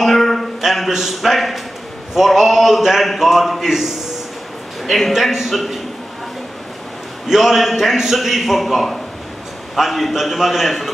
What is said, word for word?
honor and respect for all that God is. Intensity. Your intensity for God. Anji, tarjuma kare.